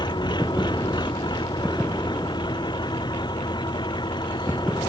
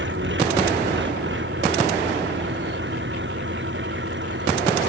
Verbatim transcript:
(no speech)